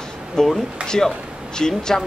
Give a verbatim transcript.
bốn triệu chín trăm